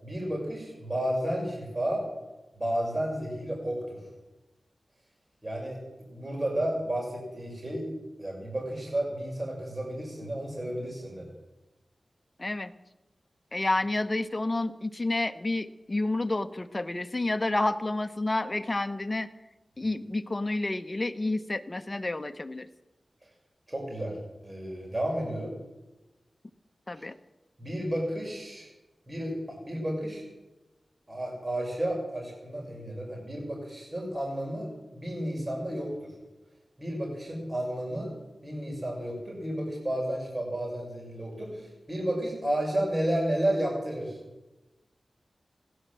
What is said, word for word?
Bir bakış bazen şifa, bazen zehirle oktur. Yani burada da bahsettiği şey, yani bir bakışla bir insana kızabilirsin de, onu sevebilirsin de. Evet. Yani ya da işte onun içine bir yumru da oturtabilirsin ya da rahatlamasına ve kendini iyi, bir konuyla ilgili iyi hissetmesine de yol açabilirsin. Çok güzel. Ee, devam ediyorum. Tabii. Bir bakış, bir bir bakış aşağı aşkından emin eder. Bir bakışın anlamı bin Nisan'da yoktur. Bir bakışın anlamı bin Nisan'da yoktur. Bir bakış bazen şifa, bazen zehirli yoktur. Bir bakış aşağı neler neler yaptırır.